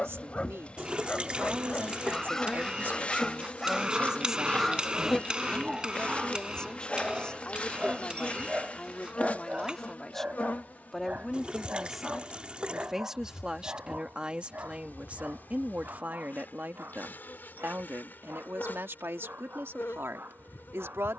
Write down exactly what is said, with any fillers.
sleep needs. Flowers and plants in every description flourishes in some beauty. I would directly and essentially just, I would give my money, I would give my life for my children, but I wouldn't think myself. Her face was flushed and her eyes flamed with some inward fire that lighted them, bounded, and it was matched by his goodness of heart, his broad